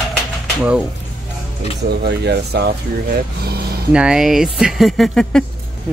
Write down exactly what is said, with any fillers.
Whoa. Makes it look like you got a saw through your head. Nice.